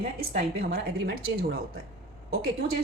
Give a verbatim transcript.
है, इस टाइम पे हमारा एग्रीमेंट चेंज हो रहा होता है। ओके, क्यों चेंज